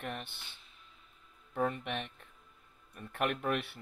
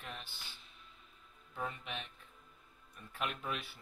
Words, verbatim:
gas, burn back, and calibration.